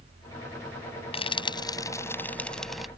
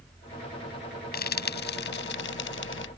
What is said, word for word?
(no speech)